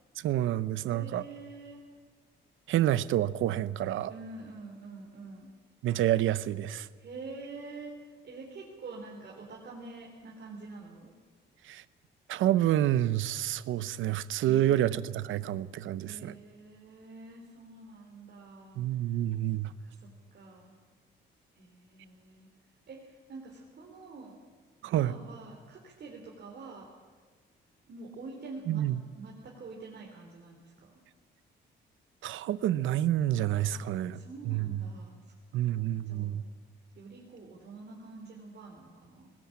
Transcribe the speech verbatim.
そうなんです。なんか、変な人は来おへんから、うんうんうんうん。めちゃやりやすいです。へえ、え、じゃあ結構なんかお高めな感じなの？多分、そうですね。普通よりはちょっと高いかもって感じですね。へえ、そうなんだ。うんうんうん。そっかそっか。へえ。え、なんかそこのバーははカクテルとかはもう置いてん、い。うま、ん。全く置いてない感じなんですか？多分ないんじゃないですかあ、ね。そうなんうん。だ。そっうんうか。じゃあ、んよりこう大人な感じのバーなのかな？